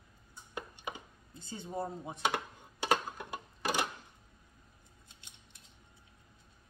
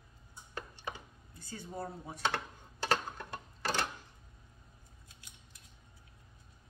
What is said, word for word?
This is warm water.